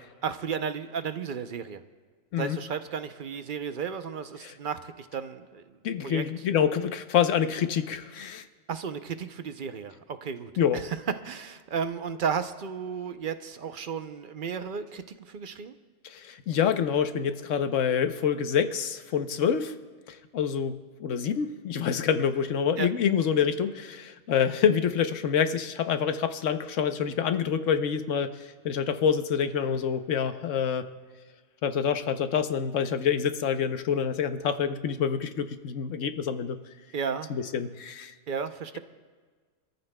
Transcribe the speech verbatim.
Ach, für die Analy Analyse der Serie. Das heißt, du Mhm. schreibst gar nicht für die Serie selber, sondern das ist nachträglich dann Ge ge Projekt. genau, qu quasi eine Kritik. Ach so, 'ne Kritik für die Serie. Okay, gut. Ja. Ähm, und da hast du jetzt auch schon mehrere Kritiken für geschrieben? Ja, genau, ich bin jetzt gerade bei Folge sechs von zwölf, also oder sieben? Ich weiß gar nicht mehr, wo ich genau war. Ja. Irg irgendwo so in der Richtung. Äh, wie du vielleicht auch schon merkst, ich habe einfach ich habe es langschauweise schon nicht mehr angedrückt, weil ich mir jedes Mal, wenn ich halt davor sitze, denke ich mir immer so: „Ja, äh, schreibst halt das, schreibst halt das“, und dann weiß ich halt wieder, ich sitze da halt wieder 'ne Stunde, dann ist der ganze Tag weg und ich bin nicht mal wirklich glücklich mit dem Ergebnis am Ende. Ja. So 'n bisschen. Ja, verste